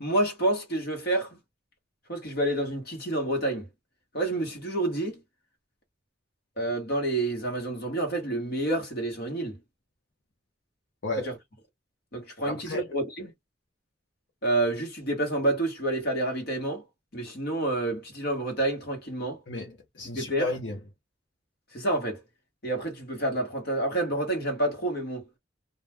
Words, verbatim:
Moi, je pense que je vais faire. Je pense que je vais aller dans une petite île en Bretagne. En fait, je me suis toujours dit, euh, dans les invasions de zombies, en fait, le meilleur, c'est d'aller sur une île. Pas Ouais. sûr. Donc, tu prends une petite île en Après, Bretagne. Euh, juste, tu te déplaces en bateau si tu veux aller faire des ravitaillements. Mais sinon, euh, petite île en Bretagne, tranquillement, mais c'est une super pépère. idée. C'est ça, en fait. Et après, tu peux faire de l'apprentissage. Après, la Bretagne, j'aime pas trop, mais bon.